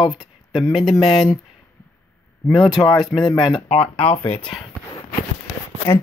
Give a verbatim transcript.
the Minutemen, militarized Minutemen outfit. And